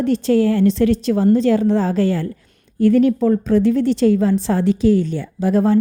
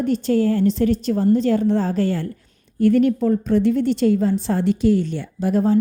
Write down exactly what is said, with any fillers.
ഇച്ഛയെ അനുസരിച്ച് വന്നു ചേർന്നതാകയാൽ ഇതിനിപ്പോൾ പ്രതിവിധി ചെയ്യുവാൻ സാധിക്കുകയില്ല. ഭഗവാൻ